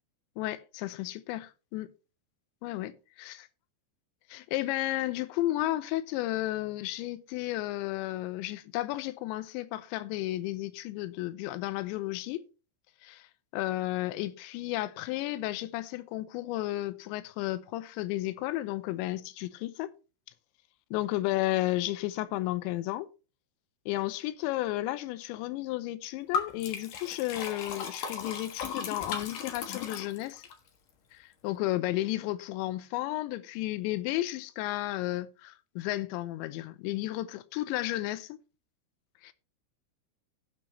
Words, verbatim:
Ouais, ça serait super. Mm. Ouais, ouais. Et ben, du coup, moi, en fait, euh, j'ai été, euh, j'ai, d'abord, j'ai commencé par faire des, des études de bio, dans la biologie. Euh, et puis après, ben, j'ai passé le concours euh, pour être euh, prof des écoles, donc euh, ben, institutrice. Donc, euh, ben, j'ai fait ça pendant quinze ans. Et ensuite, euh, là, je me suis remise aux études et du coup, je, je fais des études dans, en littérature de jeunesse. Donc, euh, bah, les livres pour enfants, depuis bébé jusqu'à euh, vingt ans, on va dire. Les livres pour toute la jeunesse.